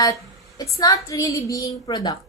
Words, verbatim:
that it's not really being productive.